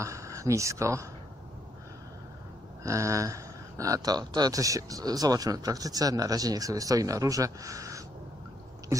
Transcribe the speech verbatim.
nisko. E, a to, to, to się zobaczymy w praktyce. Na razie niech sobie stoi na rurze.